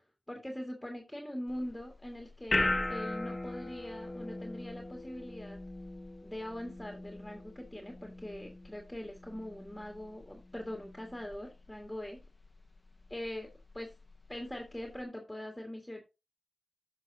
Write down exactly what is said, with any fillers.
Porque se supone que en un mundo en el que él no podría o no tendría la posibilidad de avanzar del rango que tiene, porque creo que él es como un mago, perdón, un cazador, rango E, eh, pues pensar que de pronto pueda hacer misiones